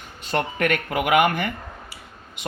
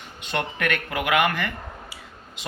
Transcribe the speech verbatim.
software एक programme है,